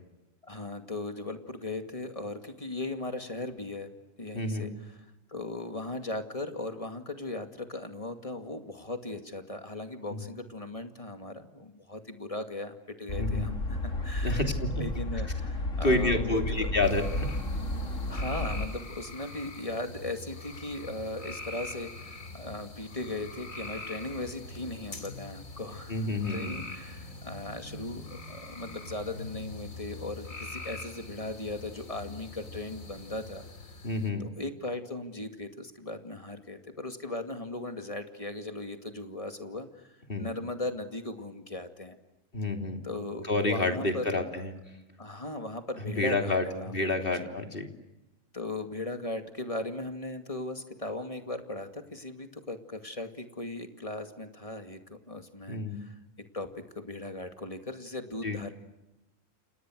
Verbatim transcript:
हाँ, तो जबलपुर गए थे और क्योंकि यही हमारा शहर भी है हुँ, यहीं से, हुँ। तो वहाँ जाकर और वहाँ का जो यात्रा का अनुभव था वो बहुत ही अच्छा था। हालाँकि बॉक्सिंग का हुँ। टूर्नामेंट था हमारा, वो बहुत ही बुरा गया, पिट गए थे हम। अच्छा। लेकिन अ, कोई नहीं अब वो वो भी जो एक याद है। हाँ, मतलब उसमें भी याद ऐसी थी कि अ, इस तरह से अ, पीटे गए थे कि हमारी ट्रेनिंग वैसी थी नहीं हम बताएँ आपको। हुँ, हुँ, हुँ, ट्रेनिंग हुँ। अ, शुरू अ, मतलब ज़्यादा दिन नहीं हुए थे और किसी ऐसे से भिड़ा दिया था जो आर्मी का ट्रेंड बंदा था। हुँ, तो हुँ। एक फाइट तो हम जीत गए थे, उसके बाद में हार गए थे। पर उसके बाद में हम लोगों ने डिसाइड किया कि चलो ये तो जो हुआ सो हुआ, हुँ। नर्मदा नदी को घूम के आते हैं। हुँ, तो हुँ। गौरी घाट वहाँ देख पर कर आते हैं। हाँ, वहाँ पर भेड़ा भेड़ा-घाट घाट था। भेड़ा-घाट, जी। हाँ जी। तो भेड़ा घाट के बारे में हमने तो बस किताबों में एक बार पढ़ा था, किसी भी तो क कक्षा की कोई एक क्लास में था एक उसमें हुँ। एक टॉपिक भेड़ा घाट को लेकर जिसे जी। दूधधार